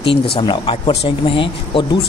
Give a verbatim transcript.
तीन दशमलव आठ परसेंट में है और दूसरा